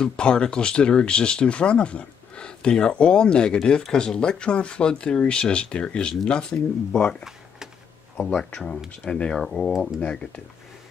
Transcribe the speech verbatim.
the particles that are exist in front of them. They are all negative because electron flood theory says there is nothing but electrons, and they are all negative.